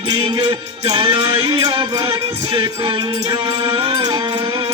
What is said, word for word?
চালাই আবার সে কোন